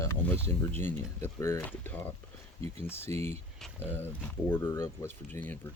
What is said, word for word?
Uh, almost in Virginia, up there at the top, you can see uh, the border of West Virginia and Virginia.